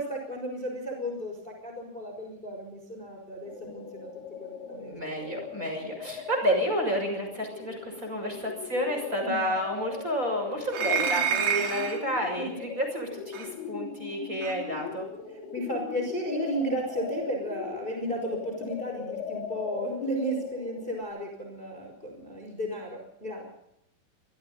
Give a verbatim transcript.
quando mi sono resa conto ho staccato un po' la pellicola, ho messo un'altra, adesso funziona tutto correttamente. Meglio, meglio. Va bene, io volevo ringraziarti per questa conversazione, è stata molto, molto bella, per la verità, e ti ringrazio per tutti gli spunti che hai dato. Mi fa piacere, io ringrazio te per avermi dato l'opportunità di dirti un po' le mie esperienze varie con, con il denaro. Grazie.